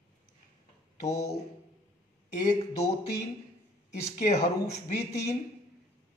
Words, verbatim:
तो एक दो तीन, इसके हरूफ भी तीन,